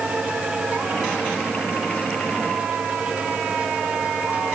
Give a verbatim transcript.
(no speech)